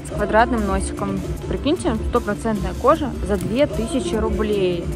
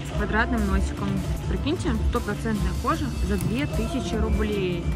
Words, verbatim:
с квадратным носиком. Прикиньте, стопроцентная кожа за две тысячи рублей.